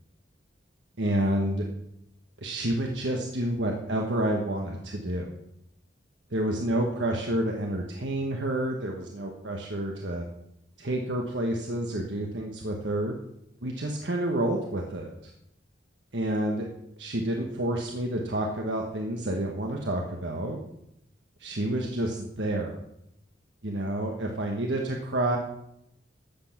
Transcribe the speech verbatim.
and she would just do whatever I wanted to do. There was no pressure to entertain her, there was no pressure to take her places or do things with her. We just kinda rolled with it, and she didn't force me to talk about things I didn't wanna talk about. She was just there, you know? If I needed to cry